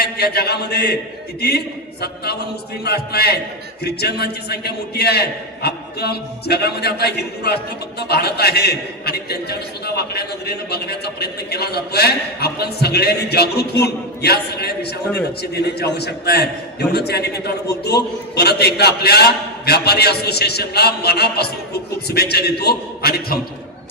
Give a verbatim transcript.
या जगामध्ये किती सत्तावन्न मुस्लिम राष्ट्र आहेत, ख्रिश्चनांची संख्या मोठी आहे. अख्खा जगामध्ये आता हिंदू राष्ट्र फक्त भारत आहे आणि त्यांच्याकडे सुद्धा वाकड्या नजरेने बघण्याचा प्रयत्न केला जातोय. आपण सगळ्यांनी जागृत होऊन या सगळ्या विषयामध्ये लक्ष देण्याची आवश्यकता आहे. एवढंच या निमित्तानं बोलतो. परत एकदा आपल्या व्यापारी असोसिएशनला मनापासून खूप खूप शुभेच्छा देतो आणि थांबतो.